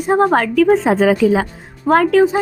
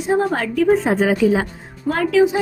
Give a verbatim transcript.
वाढदिवस साजरा केला. वाढदिवसा